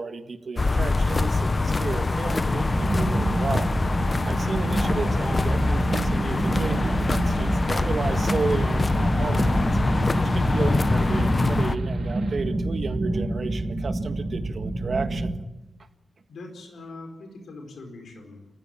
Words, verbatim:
already deeply entrenched in the city's here and well. I've seen initiatives now that increasing the engagement, for instance, that rely solely on automatons, which can feel incredibly intimidating and outdated to a younger generation accustomed to digital interaction. That's a critical observation.